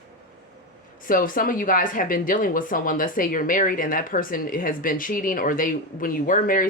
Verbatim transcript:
So some of you guys have been dealing with someone, let's say you're married and that person has been cheating, or they, when you were married,